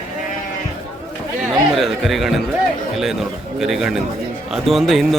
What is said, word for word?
ನಮ್ಮರಿ ಅದು ಕರಿಗಣ್ಣಿಂದ ಇಲ್ಲೇ ನೋಡ್ರಿ ಕರಿಗಣ್ಣಿಂದ ಅದು ಒಂದು ಹಿಂದೊಂದು